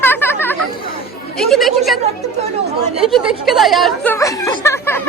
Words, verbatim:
İki dakika, iki dakikada yardım.